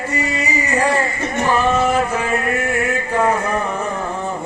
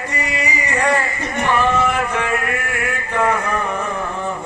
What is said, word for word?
है माधर कहाँ